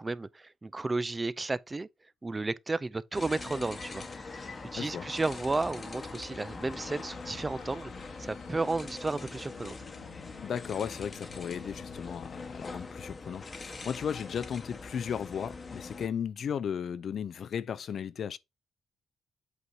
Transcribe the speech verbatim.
ou même une chronologie éclatée où le lecteur, il doit tout remettre en ordre, tu vois? Utilise D'accord. plusieurs voix ou montre aussi la même scène sous différents angles, ça peut rendre l'histoire un peu plus surprenante. D'accord, ouais, c'est vrai que ça pourrait aider justement à à la rendre plus surprenante. Moi, tu vois, j'ai déjà tenté plusieurs voix, mais c'est quand même dur de donner une vraie personnalité à